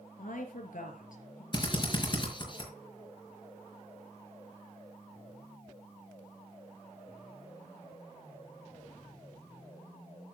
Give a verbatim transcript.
I forgot.